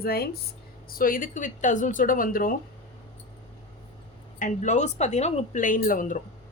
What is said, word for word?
Designs. So இதுக்கு with டசல்ஸோட வந்துடும். And blouse பார்த்தீங்கன்னா உங்களுக்கு பிளெயினில் வந்துடும்.